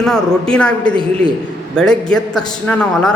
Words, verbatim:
Routine ಆಗಿಬಿಟ್ಟಿದೆ. ಹೀಲಿ ಬೆಳಗ್ಗೆ ಎದ್ದ ತಕ್ಷಣ ನಾವು ಅಲಾರಾಮ್